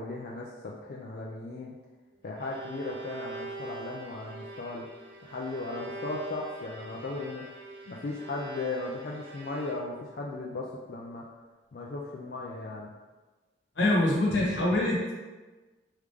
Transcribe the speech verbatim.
حواليها ناس سابقين عالميين، حاجة كبيرة فعلا على المستوى العالمي وعلى المستوى المحلي وعلى المستوى الشخصي. يعني أعتقد مفيش حد ما بيحبش المية أو مفيش حد بيتبسط لما ما يشوفش المية يعني. ايوه مظبوط، هي اتحولت